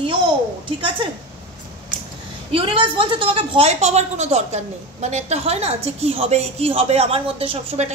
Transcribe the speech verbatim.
নিও, ঠিক আছে? ইউনিভার্স বলছে তোমাকে ভয় পাওয়ার কোনো দরকার নেই। মানে একটা হয় না যে কি হবে কি হবে, আমার মধ্যে সবসময়